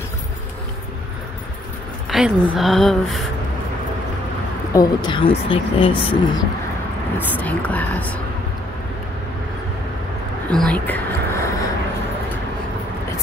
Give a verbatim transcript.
I love old towns like this and with stained glass. And like,